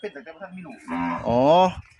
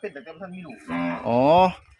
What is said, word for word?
เป็นแต่แต่ท่านไม่รู้อ๋อ